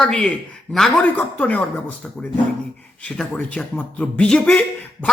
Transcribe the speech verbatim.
দিয়ে নাগরিকত্ব নেওয়ার ব্যবস্থা করে দেয়নি, সেটা করেছে একমাত্র বিজেপি।